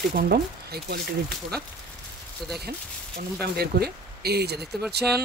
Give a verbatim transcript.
Condom, high কোয়ালিটির একটি product. তো দেখেন কন্ডমটা আমি বের করি, এই যে দেখতে পাচ্ছেন